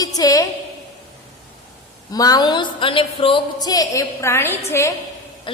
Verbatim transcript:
છે માઉસ અને ફ્રોગ છે એ પ્રાણી છે